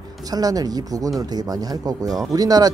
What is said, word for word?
산란을 이 부근으로 되게 많이 할 거고요. 우리나라